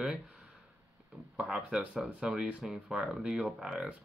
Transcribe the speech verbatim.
Perhaps there's some reasoning for legal barriers.